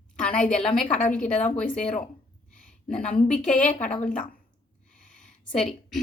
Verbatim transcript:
ஆனால் இது எல்லாமே கடவுள்கிட்ட தான் போய் சேரும். இந்த நம்பிக்கையே கடவுள் தான். சரி,